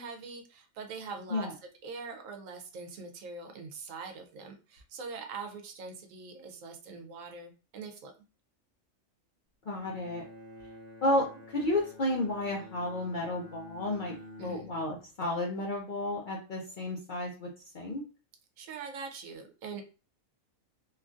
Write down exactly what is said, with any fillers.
heavy, but they have Yeah. lots of air or less dense material inside of them. So their average density is less than water and they float. Got it. Well, could you explain why a hollow metal ball might float Mhm. while a solid metal ball at the same size would sink? Sure, I got you. And